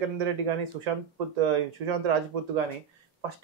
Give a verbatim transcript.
సికందర్ రెడ్డి కానీ సుశాంత్ పుత్ సుశాంత్ రాజ్పుత్ కానీ ఫస్ట్